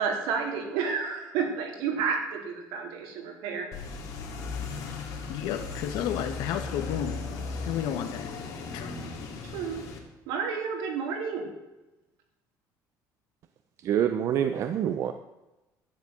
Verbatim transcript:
uh, siding. Like, you have to do the foundation repair. Yep, because otherwise the house will boom, and we don't want that. Mario, good morning. Good morning, everyone.